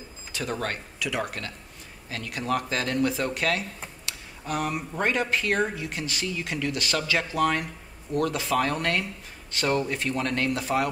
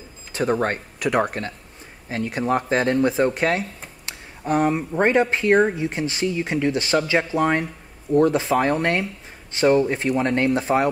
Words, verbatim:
to the right to darken it. And you can lock that in with OK. Um, right up here, you can see you can do the subject line or the file name. So if you want to name the file